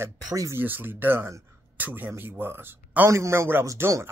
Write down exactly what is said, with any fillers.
had previously done to him, he was. I don't even remember what I was doing.